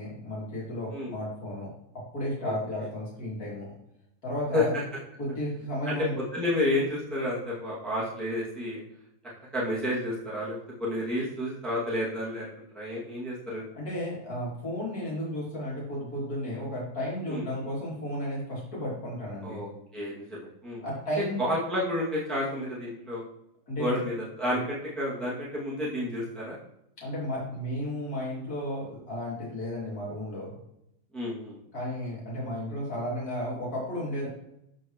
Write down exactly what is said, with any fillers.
మన చేతిలో ఒక హ్మ్. స్మార్ట్ ఫోను అప్పుడే స్టార్ట్ ఓకే. చేస్తాం స్క్రీన్ టైము. తర్వాత కొద్ది సమయం అంటే పొద్దున్నే మీరేం చూస్తారు? అంత ఫా ఫాస్ట్‌గా లేసి టక టక మెసేజ్ చూస్తారా? లేకపోతే కొన్ని రీల్స్ చూసి తర్వాత లేద్దాంలే అనుకుంటారా? ఏం ఏం చేస్తారు? అంటే ఆహ్, ఫోను నేనెందుకు చూస్తానంటే పొద్దు పొద్దున్నే ఒక టైం హ్మ్. చూడడం కోసం ఫోన్ అనేది ఫస్ట్ పట్టుకుంటానండి. ఓకే. నిజమే. హ్మ్. ఆ అంటే టైం వాల్ క్లాక్ గూడా ఉండే ఛాన్స్ ఉంది కదా ఇంట్లో అంటే గోడ మీద. దానికంటే క దానికంటే ముందే దీన్ని చూస్తారా? అంటే మ మేము మా ఇంట్లో అలాంటిది లేదండి మా రూమ్‌లో. హ్మ్. హ్మ్. కానీ అంటే మా ఇంట్లో సాధారణంగా ఒకప్పుడు ఉండేది.